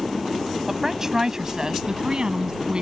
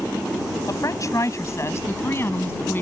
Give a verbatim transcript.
A French writer says the three animals that we